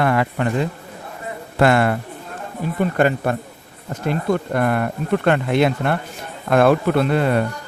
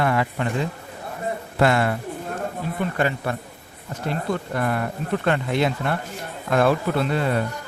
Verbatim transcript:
Add பண்ணுது. இப்போ input current பாருங்க, ஃபஸ்ட்டு இன்புட் இன்புட் கரண்ட் ஹையாக இருந்துச்சுன்னா அது அவுட்புட் வந்து